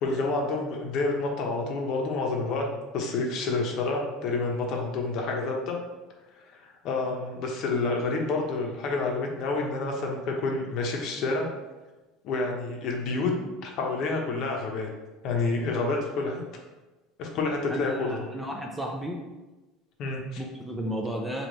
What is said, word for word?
واللي هو عندهم داير المطعم على طول برضه معظم الوقت، بس ايه في الشتاء مش فارقة تقريبا، المطر عندهم ده حاجة تالتة. آه بس الغريب برضه الحاجة اللي عجبتني أوي إن أنا مثلا ممكن أكون ماشي في الشارع، ويعني البيوت حواليها كلها غابات، يعني غابات في كل حتة، في كل حتة تلاقي انا أوضة. انا واحد صاحبي مم. مبسوط بالموضوع ده.